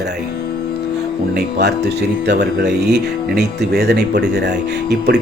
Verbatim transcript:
உன்னை பார்த்து சிரித்தவர்களை நினைத்து வேதனைப்படுகிறாய். இப்படி